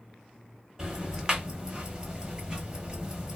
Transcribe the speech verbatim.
(no speech)